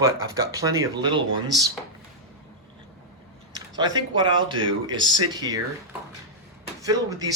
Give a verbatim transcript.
but I've got plenty of little ones. So I think what I'll do is sit here, fiddle with these